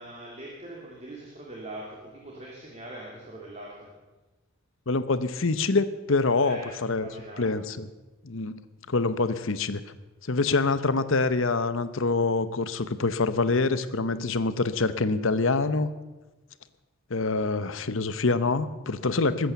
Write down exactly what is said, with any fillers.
lettere con indirizzo storia dell'arte, perché potrei insegnare anche storia dell'arte. Quello è un po' difficile, però puoi Eh, fare magari anche. supplenze. Mm, quello è un po' difficile. Se invece è un'altra materia, un altro corso che puoi far valere, sicuramente c'è molta ricerca in italiano, eh, filosofia no, purtroppo è più